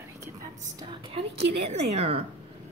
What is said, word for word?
How do you get that stuck? How do you get in there?